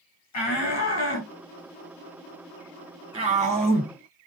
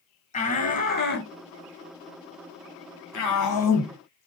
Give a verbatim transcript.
Ah! Ow!